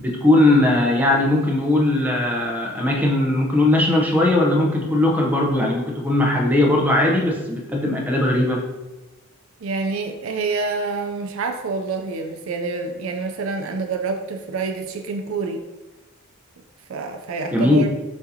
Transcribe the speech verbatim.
بتكون يعني ممكن نقول اماكن ممكن نقول ناشونال شويه، ولا ممكن تكون لوكال برضو، يعني ممكن تكون محليه برضو عادي بس بتقدم اكلات غريبه؟ يعني هي مش عارفة والله، هي بس يعني يعني مثلا انا جربت فرايد تشيكن كوري، ف... فيعتبر جميل.